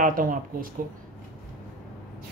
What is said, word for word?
आता हूँ आपको उसको।